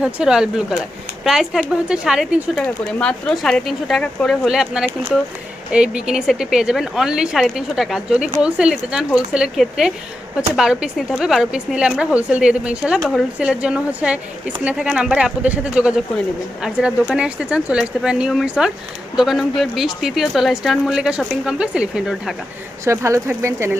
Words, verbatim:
হচ্ছে royal blue colour, price থাকবে হচ্ছে সাড়ে তিনশো টাকা করে, মাত্র সাড়ে তিনশো টাকা করে হলে আপনারা কিন্তু এই বিকিনি সেটটি পেয়ে যাবেন অনলি সাড়ে তিনশো টাকা। যদি হোলসেল নিতে চান হোলসেলের ক্ষেত্রে হচ্ছে বারো পিস নিতে হবে, বারো পিস নিলে আমরা হোলসেল দিয়ে দেবো ইনশাল্লাহ। বা হোলসেলের জন্য হচ্ছে স্ক্রিনে থাকা নাম্বারে আপুদের সাথে যোগাযোগ করে নেবেন। আর যারা দোকানে আসতে চান চলে আসতে পারেন নিউ মির সল্ট, দোকান নং দুয়ের বিশ, তৃতীয় তলা, star Mallika shopping complex, elephant road, Dhaka. সবাই ভালো থাকবেন। চ্যানেল